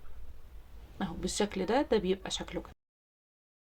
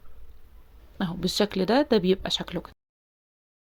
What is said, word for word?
اهو بالشكل ده ده بيبقى شكله كده.